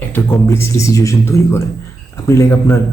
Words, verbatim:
একটা complexity situation তৈরি করে। আপনি লাইক আপনার